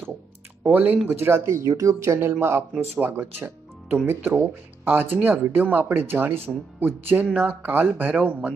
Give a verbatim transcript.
મિત્રો all in Gujarati YouTube ચેનલમાં આપનું સ્વાગત છે। તો મિત્રો આજની આ વિડીયોમાં આપણે જાણીશું ઉજ્જૈનના કાલ ભૈરવ મંદિર